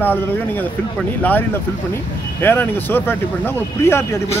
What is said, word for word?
நாலு தடவை நீங்கள் அதை ஃபில் பண்ணி லாரியில் ஃபில் பண்ணி நேராக நீங்கள் சோர் ஃபேக்ட்ரி பண்ணால் உங்களுக்கு ப்ரியாரிட்டி அடிப்படையில்